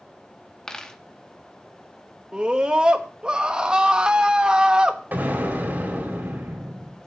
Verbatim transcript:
Oh!